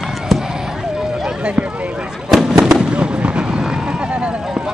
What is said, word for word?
Your baby.